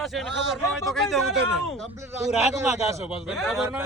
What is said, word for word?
ખબર ન હોય તો કહી દઉં તને તું રાખમાં ગાશો બસ ખબર ન